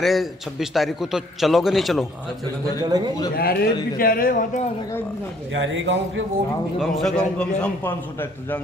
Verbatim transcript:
अरे छब्बीस तारीख को तो चलोगे नहीं चलो? चलेंगे। गाँव के कम से कम कम से कम पाँच सौ ट्रैक्टर